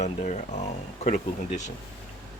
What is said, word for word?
under um, critical condition.